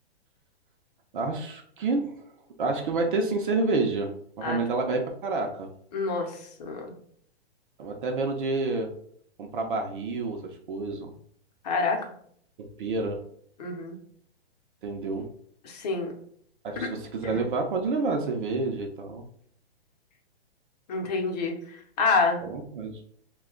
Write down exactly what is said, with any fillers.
Acho que. Acho que vai ter sim cerveja. A Ah, pimenta ela vai pra caraca. nossa, mano. Tava até vendo de comprar barril, essas coisas. Caraca. Com pera, Uhum. entendeu? Sim, Aí se você quiser levar, pode levar a cerveja e tal. entendi. Ah, Bom, mas...